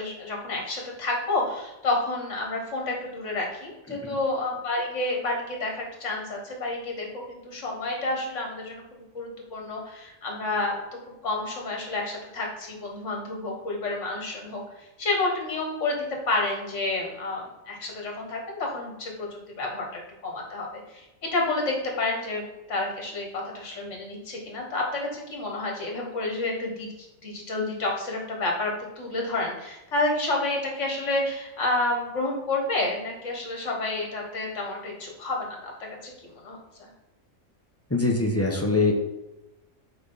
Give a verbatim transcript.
যখন একসাথে থাকবো তখন আমরা ফোনটাকে দূরে রাখি। হু, হু। যেহেতু আ বাড়ি গিয়ে বাড়ি গিয়ে দেখার একটা চান্স আছে। বাড়ি গিয়ে দেখব কিন্তু সময়টা আসলে আমাদের জন্য খুবই গুরুত্বপূর্ণ। আমরা তো খুব কম সময় আসলে একসাথে থাকছি। বন্ধু-বান্ধব হোক, পরিবারের মানুষজন হোক। সেরকম একটা নিয়ম করে দিতে পারেন যে আ একসাথে যখন থাকবেন তখন হচ্ছে প্রযুক্তির ব্যবহারটা একটু কমাতে হবে। এটা বলে দেখতে পারেন যে তারা কি আসলে এই কথাটা আসলে মেনে নিচ্ছে কিনা। তো আপনার কাছে কি মনে হয় যে এভাবে করে যদি একটা ডি ডিজিটাল ডিটক্স এর একটা ব্যাপার আপনি তুলে ধরেন, তাহলে কি সবাই এটাকে আসলে আ গ্রহণ করবে? নাকি আসলে সবাই এটাতে তেমন একটা ইচ্ছুক হবে না? আপনার কাছে কি মনে হচ্ছে? জি, জি, জি। আসলে